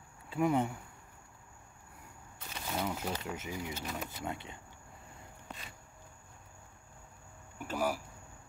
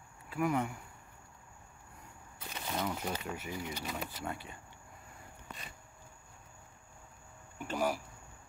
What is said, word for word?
Come on, Mom. I don't trust her. She usually might smack you. Come on.